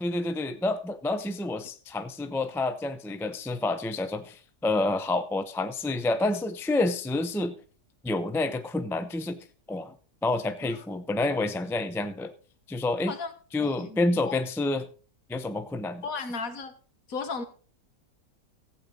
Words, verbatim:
对对对对，那那然后其实我是尝试过他这样子一个吃法，就想说，呃，好，我尝试一下，但是确实是有那个困难，就是哇，然后我才佩服，本来我也想像你这样的，就说，哎，好像就嗯，边走边我吃，有什么困难的？我还拿着左手